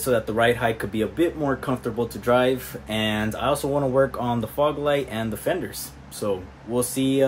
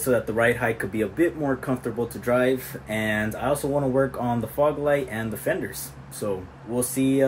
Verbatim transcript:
so that the ride height could be a bit more comfortable to drive. And I also want to work on the fog light and the fenders. So we'll see. Uh,